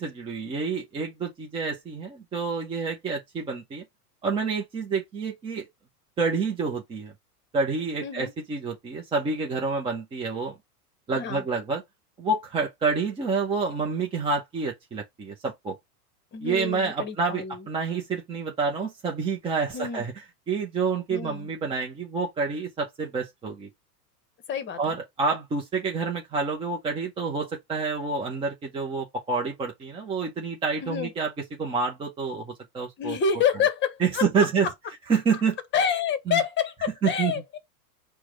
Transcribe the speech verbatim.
से जुड़ी हुई। यही एक दो चीज़ें ऐसी हैं जो ये है कि अच्छी बनती है और मैंने एक चीज़ देखी है कि कढ़ी जो होती है, कढ़ी एक हुँ, हुँ। ऐसी चीज़ होती है, सभी के घरों में बनती है वो हाँ। लगभग-लगभग। वो ख कढ़ी जो है वो मम्मी के हाथ की अच्छी लगती है सबको। ये मैं हुँ, कढ़ी अपना भी चावल। अपना ही सिर्फ़ नहीं बता रहा हूँ, सभी का हुँ, ऐसा हुँ। है कि जो उनकी हुँ। मम्मी बनाएँगी वो कढ़ी सबसे बेस्ट होगी। सही बात है। और आप दूसरे के घर में खा लोगे वो कढ़ी तो हो सकता है वो अंदर के जो वो पकौड़ी पड़ती है ना, वो इतनी टाइट होंगी हुँ। कि आप किसी को मार दो तो हो सकता है उसको चोट लगे। इस वजह से